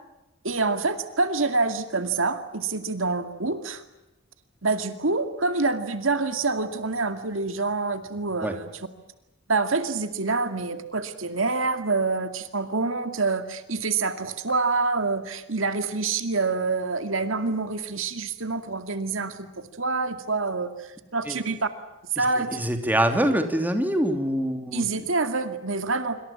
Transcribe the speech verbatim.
Et en fait, comme j'ai réagi comme ça, et que c'était dans le groupe, bah du coup, comme il avait bien réussi à retourner un peu les gens et tout, euh, Ouais. tu vois, bah en fait, ils étaient là, mais pourquoi tu t'énerves, euh, tu te rends compte, euh, il fait ça pour toi, euh, il a réfléchi, euh, il a énormément réfléchi justement pour organiser un truc pour toi, et toi, euh, genre tu Et lui parles de ça, ils et tout. ils étaient aveugles tes amis ou Ils étaient aveugles, mais vraiment.